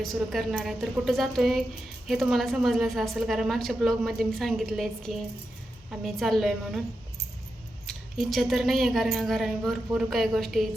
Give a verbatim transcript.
सुरू करणार आहे. तर कुठं जातो आहे हे तुम्हाला समजलंच असेल, कारण मागच्या ब्लॉगमध्ये मी सांगितलंच की आम्ही चाललो आहे म्हणून. इच्छा तर नाही आहे कारण या घराने भरपूर काही गोष्टी